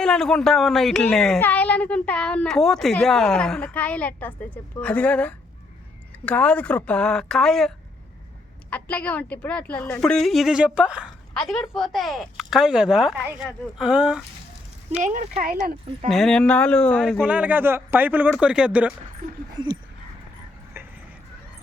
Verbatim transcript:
కాయలు అనుకుంటా ఉన్నా ఇట్లనే కాయలు అనుకుంటా ఉన్నా పోతుందా కాయలు ఎట్ట వస్తాయి చెప్పు అది కదా కాదు కృప కాయ అట్లాగే ఉంటాయి ఇప్పుడు అట్లా ఇప్పుడు ఇది చెప్ప అది కూడా పోతాయి కాయ కదా కాయ కాదు నేను కూడా కాయలు అనుకుంటా నేను ఎన్నాళ్ళు కులాలు కాదు పైపులు కూడా కొరికేద్దరు